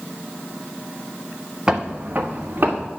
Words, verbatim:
(no speech)